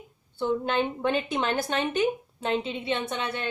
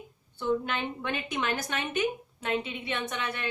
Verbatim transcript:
So nine one eighty minus ninety, ninety degree answer आ जाएगा।